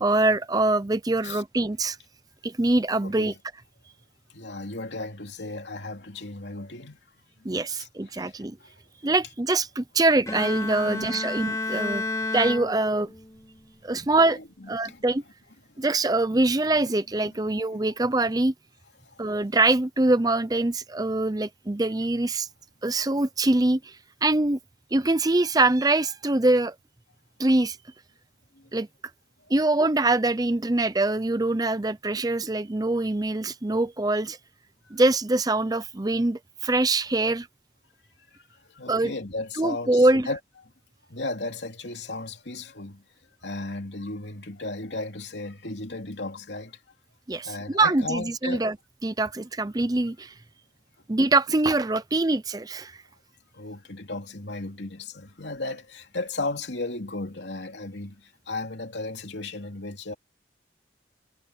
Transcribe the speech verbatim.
or uh, with your routines. It need a Oh, break. yeah, you are trying to say I have to change my routine? Yes, exactly. Like just picture it. I'll uh, just uh, in, uh, tell you a, a small uh, thing. Just uh, visualize it. Like uh, you wake up early, uh, drive to the mountains. Uh, like the air is uh, so chilly, and you can see sunrise through the trees. Like you won't have that internet. Uh, you don't have that pressures. Like no emails, no calls, just the sound of wind, fresh air. Uh, Okay, that Too sounds cold. that yeah, that's actually sounds peaceful. And you mean to try you trying to say digital detox, right? Yes, And I not can't digital de- detox. It's completely detoxing your routine itself. okay, detoxing my routine itself. Yeah, that that sounds really good. And I mean, I'm in a current situation in which uh,